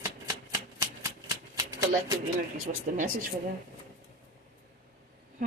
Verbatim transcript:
Collective energies, what's the message for them?